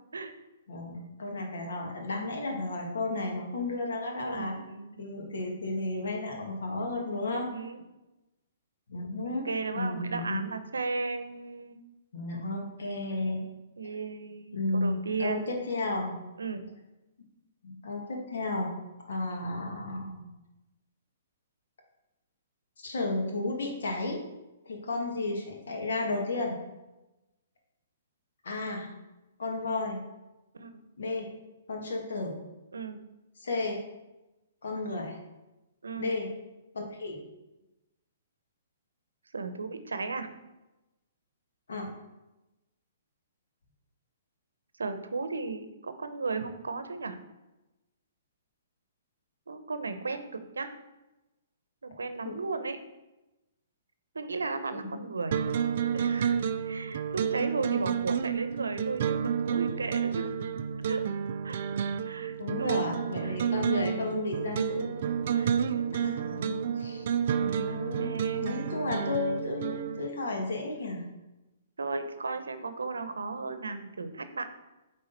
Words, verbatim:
Ờ, câu này phải hỏi, đáng lẽ là phải hỏi câu này mà không đưa ra các đáp án thì thì thì, thì may ra còn khó hơn đúng không? Ừ, Ừ. ok đúng không? Cái đáp án Ừ. là C. Ừ, ok. Thì Ừ. câu đầu Câu tiên. tiếp theo. Ừ, Câu tiếp theo. À, sở thú bị cháy thì con gì sẽ chạy ra đầu tiên? A. Con voi. ừ, B. Con sư tử. ừ, C. Con người. D. ừ. Con khỉ. Sở thú bị cháy à? À, Sở thú thì có con người không, có chứ nhỉ? Ô, câu này quen cực nhá, câu quen lắm luôn ấy. Tôi nghĩ là đáp án là con người. Lúc cháy rồi thì bỏ của chạy lấy người thôi, chứ sở thú thì kệ nó chứ. đúng rồi, bởi vì con người không bị giam giữ. Ừm, Ê, nói chung là tôi tôi tôi hỏi dễ nhỉ. thôi coi xem có câu nào khó hơn nào, thử thách bạn.